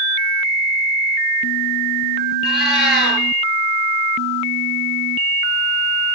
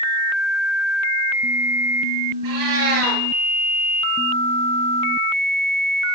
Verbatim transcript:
(no speech)